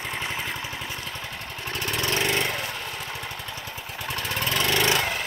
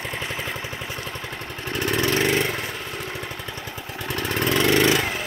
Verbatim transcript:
(no speech)